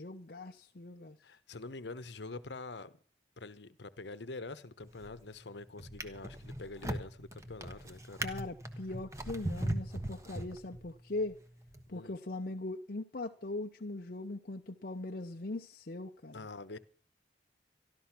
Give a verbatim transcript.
Jogaço, jogaço. Se eu não me engano, esse jogo é pra, pra, pra pegar a liderança do campeonato, né? Se o Flamengo conseguir ganhar, acho que ele pega a liderança do campeonato, né, cara? Cara, pior que não nessa porcaria, sabe por quê? Porque hum. o Flamengo empatou o último jogo enquanto o Palmeiras venceu, cara. Ah, bem.